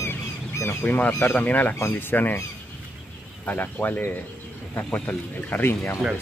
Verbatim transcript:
que nos pudimos adaptar también a las condiciones a las cuales está expuesto el, el jardín, digamos. Claro.